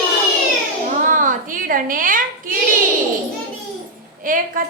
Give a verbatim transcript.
હા તીડ અને કીડી એક